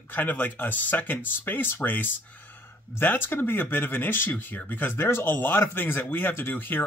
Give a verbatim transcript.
kind of like a second space race, that's going to be a bit of an issue here, because there's a lot of things that we have to do here